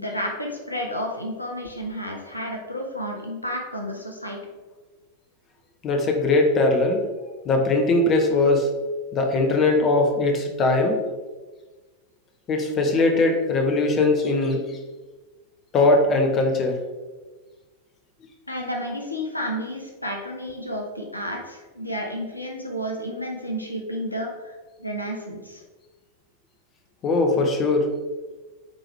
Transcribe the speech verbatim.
The rapid spread of information has had a profound impact on the society. That's a great parallel. The printing press was the internet of its time. It's facilitated revolutions in thought and culture. And the Medici family's patronage of the arts, their influence was immense in shaping the Renaissance. Oh, for sure.